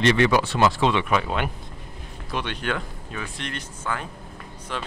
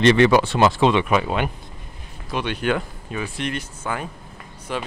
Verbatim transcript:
Leave box must go to the correct one. Go to here, you will see this sign.